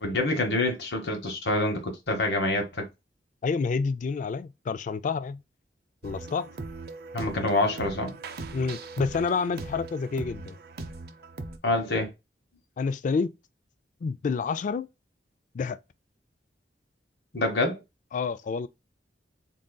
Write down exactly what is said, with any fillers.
والجبن كان ديون انت شفت انت الصغير ده، انت كنت تتابع جمعياتك. ايوه، ما هي دي الديون اللي عليا ترشمتها يعني، خلصتها. هم كانوا عشرة صح؟ مم. بس انا بقى عملت حركه ذكيه جدا. عملت ايه؟ انا اشتريت بالعشرة ذهب. ده بجد؟ اه اه والله.